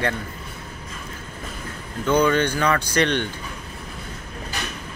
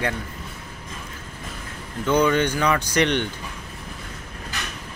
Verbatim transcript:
Door is not sealed.